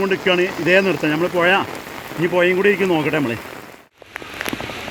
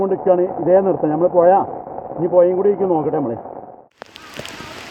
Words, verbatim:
കൊണ്ടിരിക്കുകയാണ്. ഇതേ നിർത്താം നമ്മൾ പോയാൽ ഇനി പോയും കൂടി ഇരിക്കും നോക്കട്ടെ നമ്മൾ.